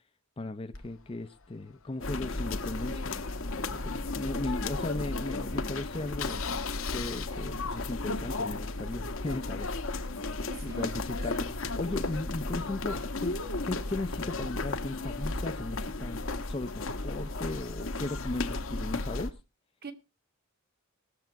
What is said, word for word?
para ver que, que este, cómo fue de su independencia. Y, y, o sea, me, me, me parece algo que, que es interesante, me gustaría saber, igual visitar. Oye, y, y por ejemplo, ¿qué, qué, qué necesito para entrar aquí? ¿Esta visa? ¿Se necesita solo el pasaporte? ¿O qué documentos piden? ¿No sabes?